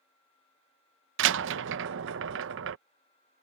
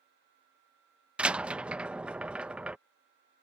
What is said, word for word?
(no speech)